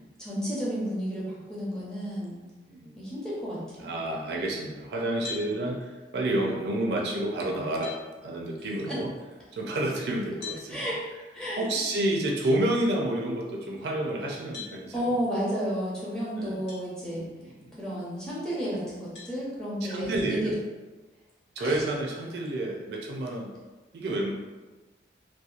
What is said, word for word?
전체적인 분위기를 바꾸는 거는 힘들 것 같아요. 아 알겠습니다. '화장실은 빨리 용 용무 마치고 바로 나가라.'라는 느낌으로 좀 받아들이면 될 것 같습니다. 혹시 이제 조명이나 뭐 이런 것도 좀 활용을 하시는 편이세요? 어 맞아요. 네. 조명도 이제 그런 샹들리에 같은 것들 그런 게 샹들리에요? 엘이디 저예산의 샹들리에 몇 천만 원 이게 웬